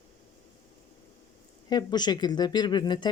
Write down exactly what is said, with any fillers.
Hep bu şekilde birbirini tek